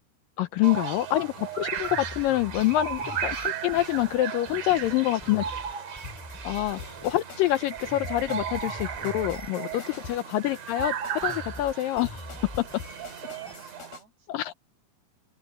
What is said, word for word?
아 그런가요? 아니 뭐 바쁘신 것 같으면은 웬만하면 좀 참 참긴 하지만 그래도 혼자 계신 것 같으면 아 뭐 화장실 가실 때 서로 자리도 맡아 줄 수 있고 뭐 "노트북 제가 봐 드릴까요? 화장실 갔다 오세요."